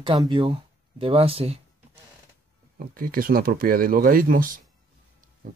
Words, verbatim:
cambio de base, okay, que es una propiedad de logaritmos.